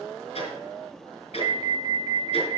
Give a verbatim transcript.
(no speech)